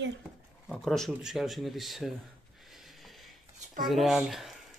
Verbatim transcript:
Ο ακρόσι ούτως ή άλλως είναι της, της Real